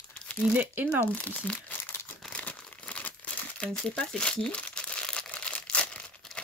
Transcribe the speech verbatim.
Il est énorme celui-ci. Je ne sais pas c'est qui.